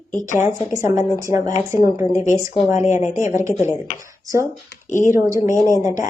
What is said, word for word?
ఈ క్యాన్సర్కి సంబంధించిన వ్యాక్సిన్ ఉంటుంది, వేసుకోవాలి అని అయితే ఎవరికి తెలియదు. సో ఈరోజు మెయిన్ ఏంటంటే